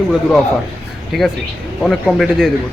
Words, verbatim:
গুঁড়া দুটো অফার, ঠিক আছে, অনেক কম রেটে দিয়ে দেবো।